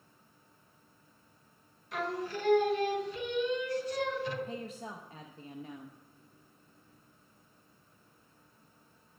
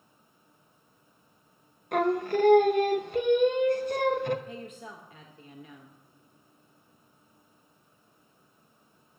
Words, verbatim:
I'm gonna be so. Play yourself out of the unknown.